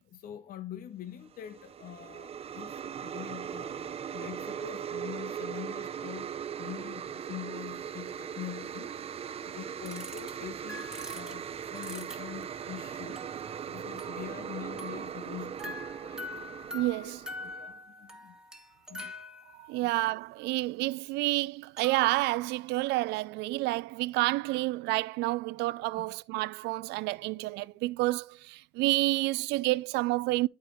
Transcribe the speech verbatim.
So, uh, do you believe that uh, if we, uh, let's suppose we someone was caught doing washing clothes with partner one, and also facing uh, some different issue, so we are nowadays used to Yes. Yeah, i- if we, yeah, as you told, I'll agree. Like, we can't live right now without our smartphones and the internet because we used to get some of the